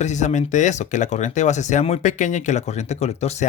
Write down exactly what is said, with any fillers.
precisamente eso, que la corriente de base sea muy pequeña y que la corriente colector sea